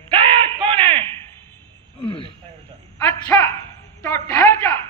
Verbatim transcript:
गायक कौन है? अच्छा तो ठहर जा।